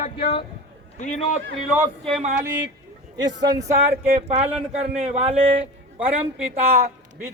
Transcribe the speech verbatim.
तीनों त्रिलोक के मालिक, इस संसार के पालन करने वाले परम पिता